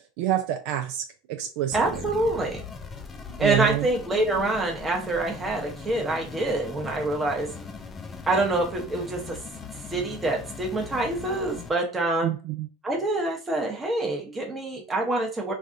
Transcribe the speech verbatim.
You have to ask explicitly. Absolutely. And I Mhm. think later on, after I had a kid, I did when I realized I don't know if it, it was just a s- city that stigmatizes, but um, Mhm. I did. I said, "Hey, get me." I wanted to work